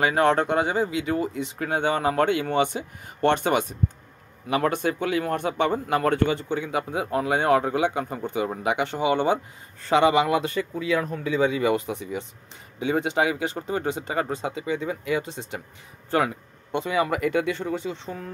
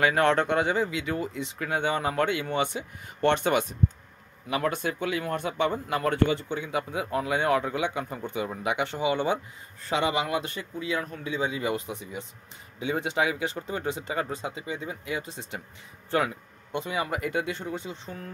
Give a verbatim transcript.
অনলাইনে অর্ডার করা যাবে। ভিডিও স্ক্রিনে দেওয়া নাম্বারে ইমো আছে, হোয়াটসঅ্যাপ আছে, নাম্বারটা সেভ করলে ইমো হোয়াটসঅ্যাপ পাবেন। নাম্বারে যোগাযোগ করে কিন্তু আপনাদের অনলাইনে অর্ডারগুলো কনফার্ম করতে পারবেন। ঢাকা সহ অল ওভার সারা বাংলাদেশে কুরিয়ার অ্যান্ড হোম ডেলিভারির ব্যবস্থা আছে ভিউয়ার্স। ডেলিভারি জাস্ট আগে বিকাশ করতে হবে, ড্রেসের টাকা ড্রেস হাতে পেয়ে দেবেন, এই হচ্ছে সিস্টেম। চলেন প্রথমে আমরা এটা দিয়ে শুরু করছি। সুন্দর